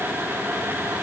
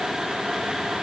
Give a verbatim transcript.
(no speech)